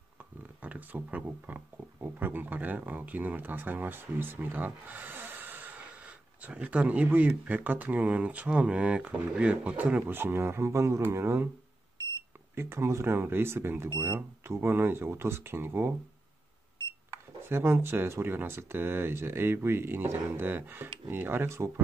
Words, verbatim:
그 알엑스 오팔공팔의 어, 기능을 다 사용할 수 있습니다. 자, 일단 이브이 백 같은 경우에는 처음에 그 위에 버튼을 보시면 한 번 누르면은 삑 한 번 소리 나면 레이스 밴드고요. 두 번은 이제 오토 스캔이고, 세 번째 소리가 났을 때 이제 에이브이 인이 되는데, 이 알엑스 오팔